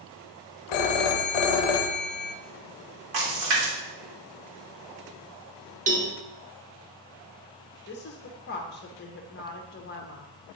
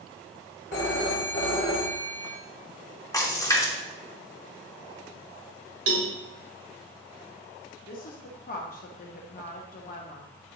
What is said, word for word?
This is the crux of the hypnotic dilemma.